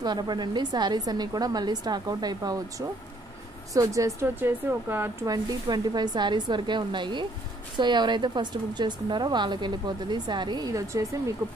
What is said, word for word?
త్వరపడండి, శారీస్ అన్నీ కూడా మళ్ళీ స్టాక్అవుట్ అయిపోవచ్చు. సో జస్ట్ వచ్చేసి ఒక ట్వంటీ ట్వంటీ ఫైవ్ శారీస్ వరకే ఉన్నాయి. సో ఎవరైతే ఫస్ట్ బుక్ చేసుకున్నారో వాళ్ళకి వెళ్ళిపోతుంది శారీ. ఇది వచ్చేసి మీకు